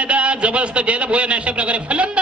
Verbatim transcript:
जबरदस्त जेल भोजन अशा प्रकारे फलंदाज